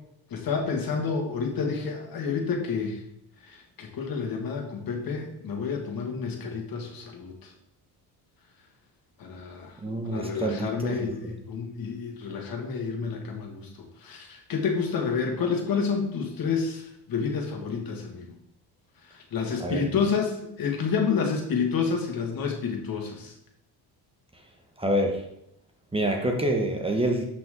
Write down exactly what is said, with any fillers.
Estaba pensando, ahorita dije, ay, ahorita que, que cuelgue la llamada con Pepe, me voy a tomar un mezcalito a su salud para, Un para mezcalito. relajarme y, un- y- y relajarme e irme a la cama a gusto. ¿Qué te gusta beber? ¿Cuáles, cuáles son tus tres bebidas favoritas, amigo? Las A ver, espirituosas, incluyamos las espirituosas y las no espirituosas. a ver. Mira, creo que ahí el